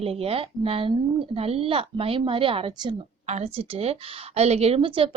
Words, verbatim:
இலையை நன் நல்லா மை மாதிரி அரைச்சிடணும். அரைச்சிட்டு அதில் எலுமிச்சை